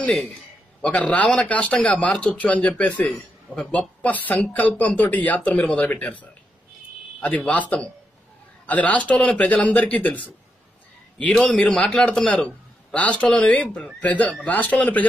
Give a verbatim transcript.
ఒక రావణ కాష్టంగా మార్చొచ్చు అని చెప్పేసి ఒక గొప్ప సంకల్పంతో యాత్ర మీరు మొదలుపెట్టారు సార్. అది వాస్తవం. అది రాష్ట్రంలోని ప్రజలందరికీ తెలుసు. ఈ రోజు మీరు మాట్లాడుతున్నారు రాష్ట్రంలోని ప్రజ రాష్ట్రంలోని ప్రజలు